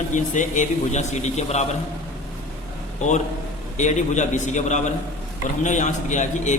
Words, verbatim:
इनसे A B भुजा C D के बराबर है और ए डी भुजा बी सी के बराबर है और हमने यहाँ से किया कि ए